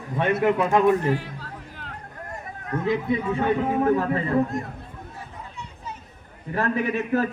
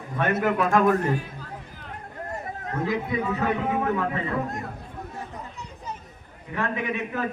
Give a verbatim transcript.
ভয়ঙ্কর কথা বললে প্রজেক্টের বিষয়টি কিন্তু মাথায় রাখবে। এখান থেকে দেখতে